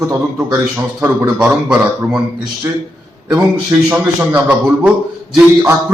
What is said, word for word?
তদন্তকারী সংস্থার উপরে বারংবার আক্রমণ এসছে এবং সেই সঙ্গে সঙ্গে আমরা বলবো যে এই আক্রমণ